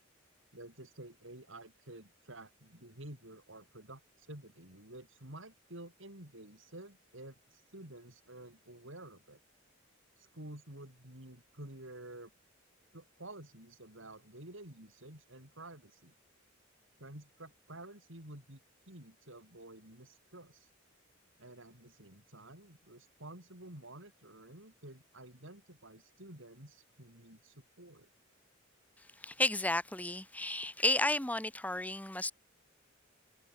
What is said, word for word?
Let's just say A I could track behavior or productivity, which might feel invasive if students aren't aware of it. Schools would need clear p- policies about data usage and privacy. Transparency would be key to avoid mistrust. And at the same time, responsible monitoring could identify students who need support. Exactly. A I monitoring must